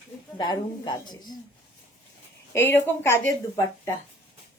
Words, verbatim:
দারুণ কাজের, এইরকম কাজের দুপাট্টা